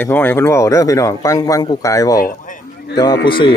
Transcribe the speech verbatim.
พ่อให้เพิ่นเว้าเด้อพี่น้องฟังฟังผู้ขายเว้าแต่ว่าผู้ซื้อ